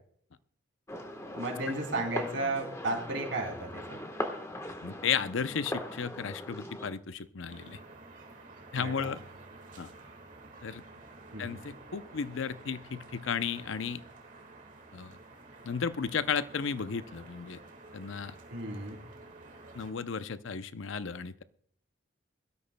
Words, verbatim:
मग त्यांचं सांगायचं तात्पर्य काय होतं त्याच्यात? ते आदर्श शिक्षक राष्ट्रपती पारितोषिक मिळालेले. अरे त्यामुळं वाह! हां. तर हं, हं. त्यांचे खूप विद्यार्थी ठिकठिकाणी आणि अ, नंतर पुढच्या काळात तर मी बघितलं म्हणजे त्यांना हं, हं. नव्वद वर्षाचं आयुष्य मिळालं आणि त्या